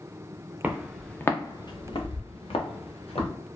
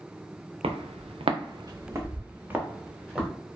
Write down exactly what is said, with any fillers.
(no speech)